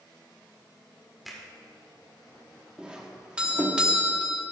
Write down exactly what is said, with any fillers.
(no speech)